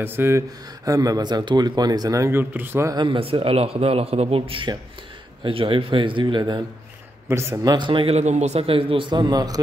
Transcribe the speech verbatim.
Hamma masalan to'liqoningizni ham ko'rib turibsizlar, hammasi alohida-alohida bo'lib tushgan. Ajoyib fayzli uylardan birisi. Narxini keladigan bo'lsak, aziz do'stlar, narxi